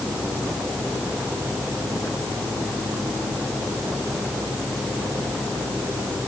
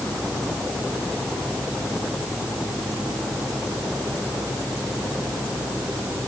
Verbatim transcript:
(no speech)